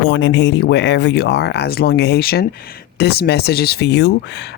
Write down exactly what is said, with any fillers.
born in Haiti, wherever you are, as long as you're Haitian, this message is for you.